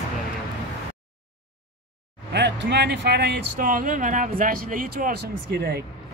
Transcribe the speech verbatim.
Ha, tumaniy Faran yetishdi oldim. Mana bu zashillar yechib olishimiz kerak.